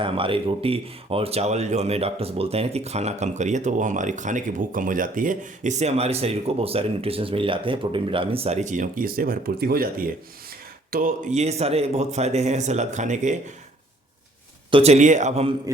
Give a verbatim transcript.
हमारी रोटी और चावल जो हमें डॉक्टर्स बोलते हैं कि खाना कम करिए, तो वो हमारी खाने की भूख कम हो जाती है। इससे हमारे शरीर को बहुत सारे न्यूट्रिशंस मिल जाते हैं, प्रोटीन विटामिन सारी चीज़ों की इससे भरपूर्ति हो जाती है। तो ये सारे बहुत फ़ायदे हैं सलाद खाने के। तो चलिए अब हम